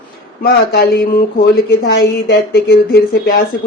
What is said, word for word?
माँ काली मुंह खोल के धाई, दैत्य के रुधिर से प्यास